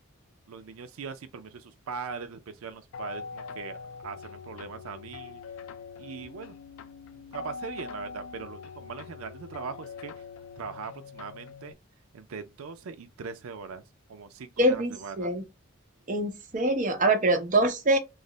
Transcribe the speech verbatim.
los niños iban sin permiso de sus padres, después iban los padres como que a hacerme problemas a mí. Y bueno, la pasé bien, la verdad, pero lo único malo en general de este trabajo es que trabajaba aproximadamente entre doce y trece horas, como cinco ¿Qué días a la semana. dice? ¿En serio? A ver, pero doce